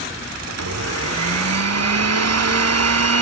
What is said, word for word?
(no speech)